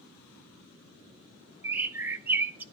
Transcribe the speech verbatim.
(no speech)